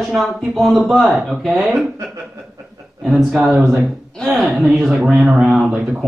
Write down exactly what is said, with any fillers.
on people on the butt, okay? And then Skylar was like, eh, and then he just like ran around like the corner.